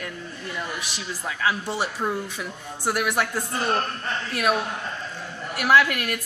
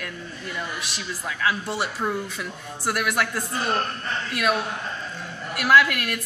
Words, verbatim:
and, you know, she was like, I'm bulletproof. And so there was like this little, you know, in my opinion, it's